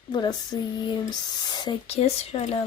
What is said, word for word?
Burası yirmi sekiz. Şöyle